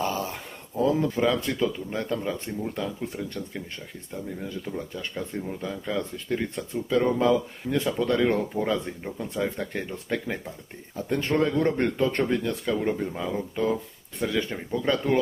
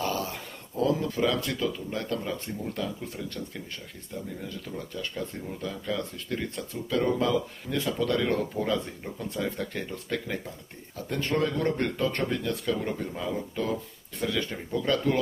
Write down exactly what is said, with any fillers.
A on v rámci toho turnaja tam hral simultánku s trenčanskými šachistami. Viem, že to bola ťažká simultánka, asi štyridsať súperov mal. Mne sa podarilo ho poraziť, dokonca aj v takej dosť peknej partii. A ten človek urobil to, čo by dneska urobil málo kto. Srdečne mi pogratuloval.